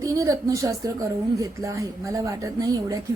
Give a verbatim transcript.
तिने रत्नशास्त्र करवून घेतलं आहे. मला वाटत नाही एवढ्या